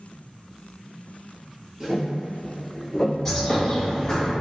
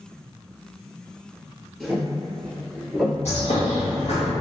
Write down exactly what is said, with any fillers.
(no speech)